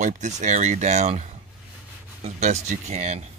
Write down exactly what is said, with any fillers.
wipe this area down as best you can.